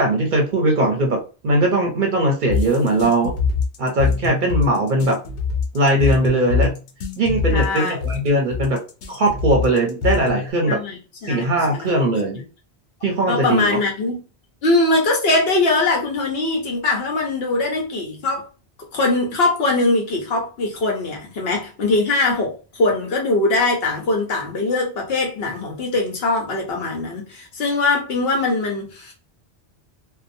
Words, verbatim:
เหมือนที่เคยพูดไปก่อนคือแบบมันก็ต้องไม่ต้องมาเสียเยอะเหมือนเราอาจจะแค่เป็นเหมาเป็นแบบรายเดือนไปเลยและยิ่งเป็น Netflix แบบรายเดือนจะเป็นแบบครอบครัวไปเลยได้หลายๆเครื่องแบบสี่ห้าเครื่องเลยที่ข้อจะประดีมาณเนาะนั้น อืมมันก็เซฟได้เยอะแหละคุณโทนี่จริงป่ะถ้ามันดูได้ตั้งกี่ครอบคนครอบครัวหนึ่งมีกี่ครอบกี่คนเนี่ยใช่ไหมบางทีห้าหกคนก็ดูได้ต่างคนต่างไปเลือกประเภทหนังของที่ตัวเองชอบอะไรประมาณนั้นซึ่งว่าปิงว่ามันมัน